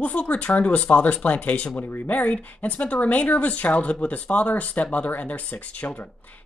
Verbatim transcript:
Wolfilk returned to his father's plantation when he remarried and spent the remainder of his childhood with his father, stepmother, and their six children.